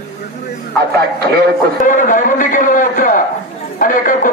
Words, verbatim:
आता खेळ कुस्तीवर घरबंदी केलं जायचं आणि एका